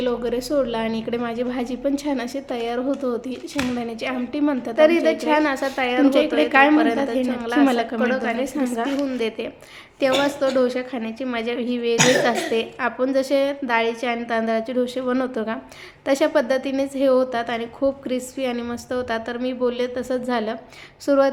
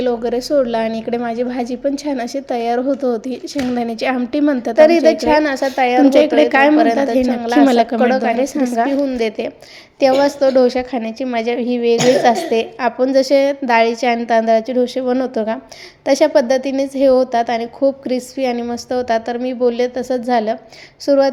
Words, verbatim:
वगैरे सोडला आणि इकडे माझी भाजी पण छान अशी तयार होत होती. शेंगदाण्याची आमटी म्हणतात तर इथे छान असा तयार होतो. इकडे काय म्हणतात हे नक्की मला कमेंट मध्ये सांगा. होऊन देते तेव्हाच तो डोसा खाण्याची मजा ही वेगळीच असते. आपण जसे डाळीचे आणि तांदळाचे डोसे बनवतो का तशा पद्धतीनेच हे होतात आणि खूप क्रिस्पी आणि मस्त होतात. तर मी बोलले तसंच झालं. सुरुवात